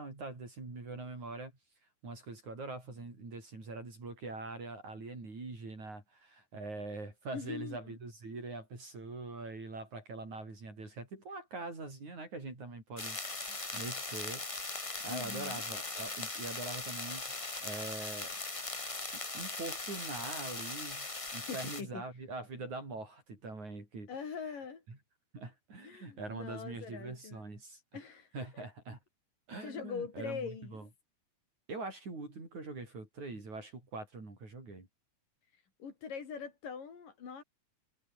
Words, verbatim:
e tá, The Sims me veio na memória umas coisas que eu adorava fazer em The Sims era desbloquear a área alienígena, é, fazer eles abduzirem a pessoa, ir lá para aquela navezinha deles, que é tipo uma casazinha, né? Que a gente também pode mexer. Ah, eu adorava. E, e adorava também é, importunar ali, infernizar a, vi- a vida da morte também, que Aham. era uma das minhas Nossa, era ótimo. diversões. Você jogou o Era muito três? bom. Eu acho que o último que eu joguei foi o três. Eu acho que o quatro eu nunca joguei. O três era tão. Nossa.